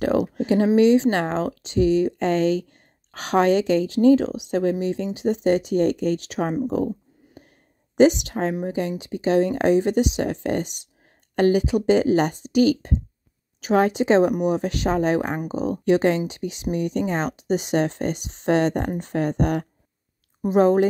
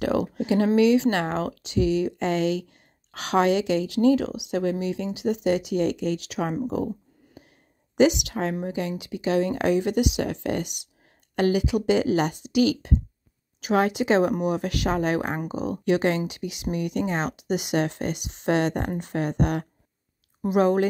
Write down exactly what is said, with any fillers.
needle. We're going to move now to a higher gauge needle. So we're moving to the thirty-eight gauge triangle. This time we're going to be going over the surface a little bit less deep. Try to go at more of a shallow angle. You're going to be smoothing out the surface further and further, rolling